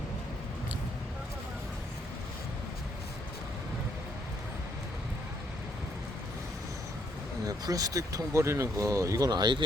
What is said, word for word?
플라스틱 통 버리는 거, 이건 아이들